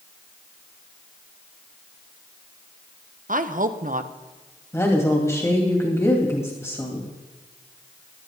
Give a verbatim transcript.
I hope not. That is all the shade you can give against the sun.